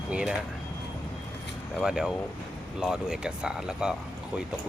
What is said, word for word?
นี้นะฮะแต่ว่าเดี๋ยวรอดูเอกสารแล้วก็คุยตก